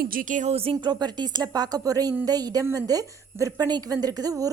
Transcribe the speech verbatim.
GK housing ப்ராப்பர்ட்டிஸில் பார்க்க போகிற இந்த இடம் வந்து விற்பனைக்கு வந்திருக்குது. ஒரு